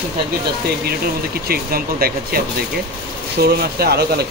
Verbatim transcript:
থাকবে। জাস্ট এই ভিডিওটার মধ্যে কিছু এক্সাম্পল দেখাচ্ছি আপনাদেরকে। শোরুম আসতে আরও কালেকশন